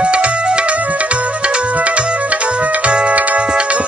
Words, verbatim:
(no speech)